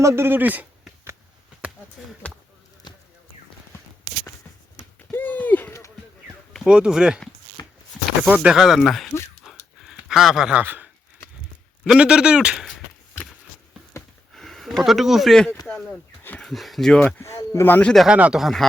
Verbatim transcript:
নদীর দুটিছি ও তুফরে পথ দেখা যান না হাফ আর হাফ দৌড়ি দৌড়ি দৌড়ি উঠ কতটুকু উফরে জিও কিন্তু মানুষে দেখায় না তখন হাফ